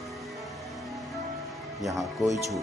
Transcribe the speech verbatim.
यहाँ कोई छूट